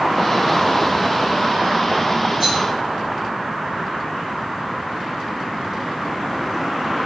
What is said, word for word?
(no speech)